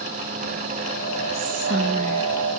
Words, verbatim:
Summer